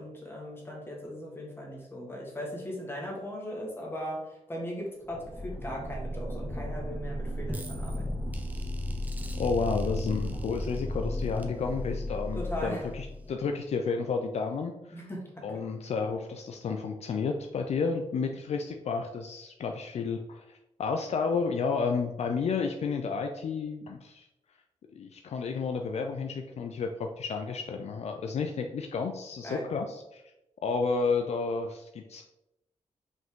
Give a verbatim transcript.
Und, ähm, Stand jetzt ist es auf jeden Fall nicht so, weil ich weiß nicht, wie es in deiner Branche ist, aber bei mir gibt's grad gefühlt gar keine Jobs und keiner will mehr mit Freelancern arbeiten. Oh wow, das ist 'n hohes Risiko, das du hier eingegangen bist. Ähm, da Total. drücke ich da drücke ich dir auf jeden Fall die Daumen Danke. und, äh, hoffe, dass das dann funktioniert bei dir. Mittelfristig braucht es, glaube ich, viel Ausdauer. Ja, ähm, bei mir, ich bin in der I T, ich kann irgendwo 'ne Bewerbung hinschicken und ich werde praktisch eingestellt, ne? Äh, ist nicht nicht nicht ganz so Geil. krass, aber das gibt's.